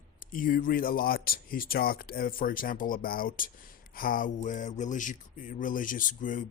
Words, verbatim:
you read a lot. He's talked, uh, for example, about how uh, religious religious group